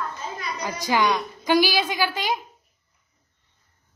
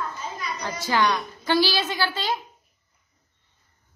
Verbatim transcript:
अच्छा, कंघी कैसे करते हैं?